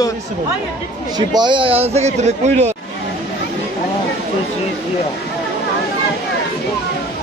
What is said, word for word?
Hayır gitmiyor. Şifayı ayağınıza getirdik, buyurun.